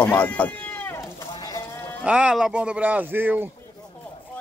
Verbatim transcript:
Ah, Labão do Brasil.